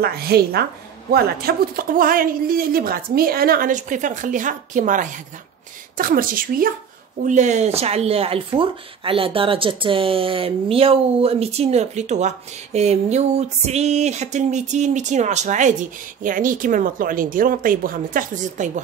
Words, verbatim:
هايله. فوالا تحبوا تثقبوها يعني اللي اللي بغات، مي انا انا جو بريفير نخليها كيما راهي هكذا. تخمر شي شويه ونشعل على الفور على درجه مية و ميتين بليتو مية وتسعين حتى ل ميتين ميتين وعشرة عادي، يعني كيما المطلوع اللي نديرو. نطيبوها من تحت وزيد طيبوها